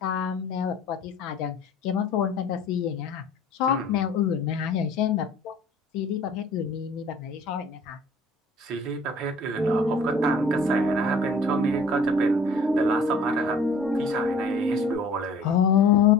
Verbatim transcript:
ตามแนวแบบประวัติศาสตร์อย่าง Game of Thrones แฟนตาซี อย่างเงี้ยค่ะ ชออืม บแนวอื่นไหมคะ? อย่างเช่น แบบพวกซีรีส์ประเภทอื่น มี มีแบบไหนที่ชอบอีกไหมคะ? ซีรีส์ประเภทอื่นเหรอ? ผมก็ตามกระแสนะ ถ้าเป็นช่วงนี้ก็จะเป็น The Last of Us อะครับ ที่ฉายใน เอช บี โอ เลย อ๋อ